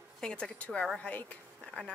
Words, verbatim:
I think it's like a two hour hike.